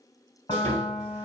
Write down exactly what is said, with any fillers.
(no speech)